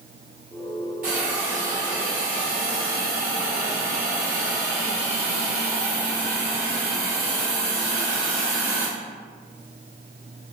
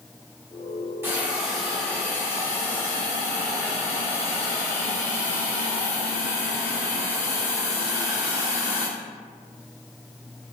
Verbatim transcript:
(no speech)